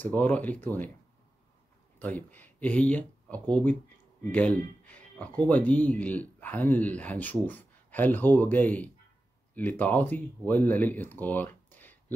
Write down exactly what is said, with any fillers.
سيجارة إلكترونية. طيب إيه هي عقوبة جلب؟ العقوبة دي هنشوف هل هو جاي للتعاطي ولا للإتجار.